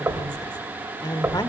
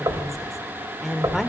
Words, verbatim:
and bye.